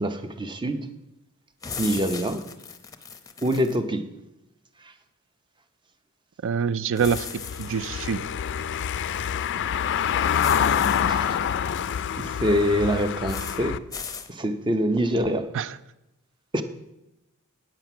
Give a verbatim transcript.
l'Afrique du Sud, Nigeria ou l'Éthiopie? Euh, je dirais l'Afrique du Sud. C'est la réponse C. C'était le Nigeria.